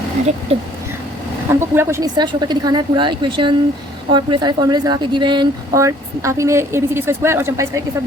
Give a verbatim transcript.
direct हमको पूरा question इस तरह शो करके दिखाना है, पूरा इक्वेशन और पूरे सारे फॉर्मूलेज लगा के गिवन, और आखिरी में ए बी सी डी इसका स्क्वायर और चंपा स्क्वायर के सब